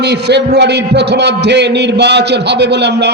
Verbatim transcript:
ফেব্রুয়ারির প্রথমার্ধে নির্বাচন হবে বলে আমরা